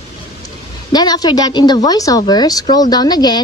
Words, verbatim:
Then after that, in the voiceover, scroll down again